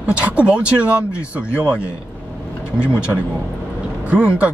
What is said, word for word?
자꾸 멈추는 사람들이 있어. 위험하게 정신 못 차리고. 그건 그러니까